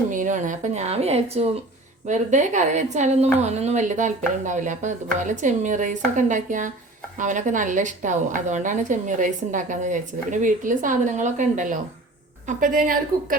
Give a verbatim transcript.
മീനുമാണ്. അപ്പം ഞാൻ വിചാരിച്ചു വെറുതെ കറി വെച്ചാലൊന്നും മോനൊന്നും വലിയ താല്പര്യം ഉണ്ടാവില്ല. അപ്പം അതുപോലെ ചെമ്മീൻ റൈസൊക്കെ ഉണ്ടാക്കിയാൽ അവനൊക്കെ നല്ല ഇഷ്ടമാവും. അതുകൊണ്ടാണ് ചെമ്മീൻ റൈസ് ഉണ്ടാക്കാമെന്ന് വിചാരിച്ചത്. പിന്നെ വീട്ടിൽ സാധനങ്ങളൊക്കെ ഉണ്ടല്ലോ. അപ്പോൾ ഇതേ ഞാൻ ഒരു കുക്കർ